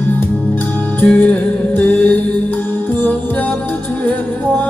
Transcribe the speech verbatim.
chuyện tình thương đắm chuyện hoa.